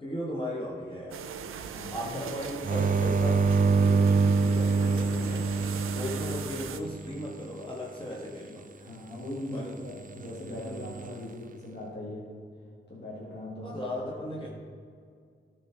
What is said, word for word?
क्योंकि वो तुम्हारी हॉबी है। मत करो, अलग से वैसे करेगा। हाँ वो जैसे बैटल ग्राउंड किसी किसी का आता ही है, तो बैटल ग्राउंड तो ज़्यादातर बंदे